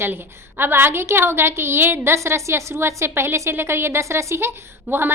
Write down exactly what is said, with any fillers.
चलिए अब आगे क्या होगा कि ये दस रस्सियाँ शुरुआत से पहले से लेकर ये दस रस्सी है वो हमारे